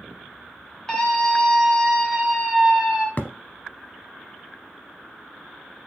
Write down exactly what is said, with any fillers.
(no speech)